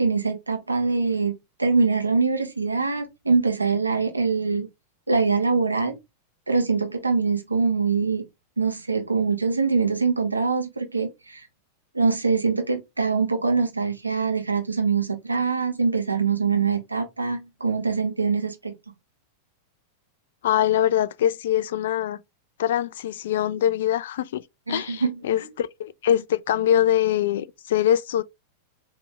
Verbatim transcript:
en esa etapa de terminar la universidad, empezar el área el la vida laboral, pero siento que también es como muy, no sé, como muchos sentimientos encontrados porque, no sé, siento que te da un poco de nostalgia dejar a tus amigos atrás, empezar, no sé, una nueva etapa. ¿Cómo te has sentido en ese aspecto? Ay, la verdad que sí, es una transición de vida, este, este cambio de ser estu-